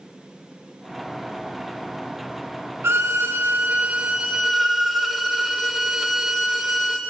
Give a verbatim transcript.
(no speech)